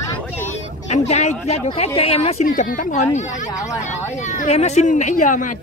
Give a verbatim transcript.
Anh trai ra chỗ khác cho em nó xin chụp tấm hình. Em nó xin nãy giờ mà